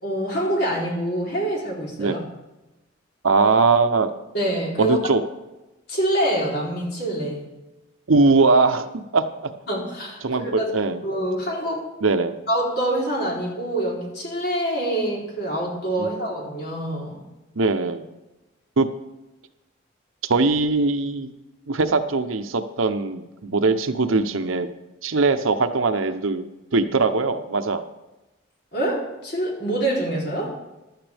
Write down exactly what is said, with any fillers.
어 한국이 아니고 해외에 살고 네. 있어요. 아, 네, 어느 그래서 쪽? 칠레예요. 남미 칠레. 우와. 정말 멀, 네. 그래가지고 한국 네네. 아웃도어 회사는 아니고 여기 칠레의 그 아웃도어 음, 회사거든요. 네네. 그, 저희 회사 쪽에 있었던 모델 친구들 중에 칠레에서 활동하는 애들도 또 있더라고요. 맞아. 에? 칠 모델 중에서요?